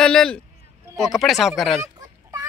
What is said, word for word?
वो कपड़े साफ कर रहा है।